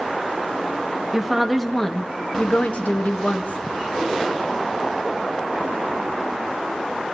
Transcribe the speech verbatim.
Your father's won. You're going to do what he wants.